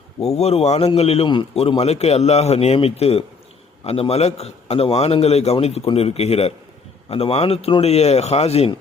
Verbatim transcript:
ஒவ்வொரு வானங்களிலும் ஒரு மலக்கை அல்லாஹ் நியமித்து அந்த மலக் அந்த வானங்களை கவனித்து கொண்டிருக்கிறார். அந்த வானத்தினுடைய ஹாசின்